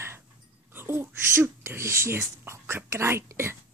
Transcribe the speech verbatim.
Oh shoot, there she is. Oh crap, can I?